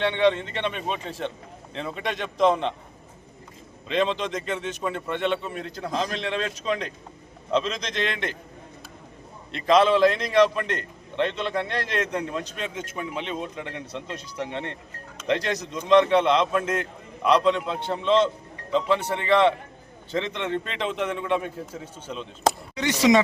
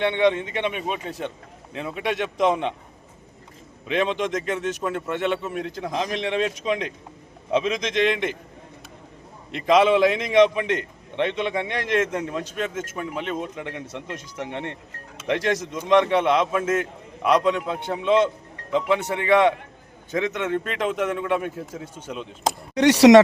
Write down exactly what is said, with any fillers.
కళ్యాణ్ గారు ఎందుకైనా మీకు ఓట్లు వేశారు. నేను ఒకటే చెప్తా ఉన్నా, ప్రేమతో దగ్గర తీసుకోండి, ప్రజలకు మీరు ఇచ్చిన హామీలు నెరవేర్చుకోండి, అభివృద్ధి చేయండి, ఈ కాలువ లైనింగ్ ఆపండి, రైతులకు అన్యాయం చేయొద్దండి, మంచి పేరు తెచ్చుకోండి, మళ్ళీ ఓట్లు అడగండి, సంతోషిస్తాం. కానీ దయచేసి దుర్మార్గాలు ఆపండి. ఆపని పక్షంలో తప్పనిసరిగా చరిత్ర రిపీట్ అవుతుందని కూడా మీకు హెచ్చరిస్తూ సెలవు తీసుకుంటాం.